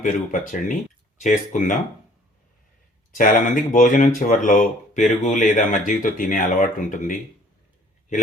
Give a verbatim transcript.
పెరుగు పచ్చడిని చేసుకుందాం. చాలామందికి భోజనం చివరిలో పెరుగు లేదా మజ్జిగతో తినే అలవాటు ఉంటుంది.